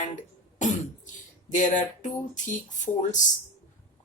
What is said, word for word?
and there are two thick folds